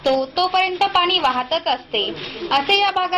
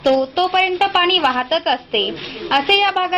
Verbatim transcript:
तो तोपर्यंत पाणी वाहतच असते असे या भागात